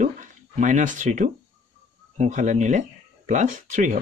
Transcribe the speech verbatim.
to minus three to সোঁফালে নিলে plus three হ'ব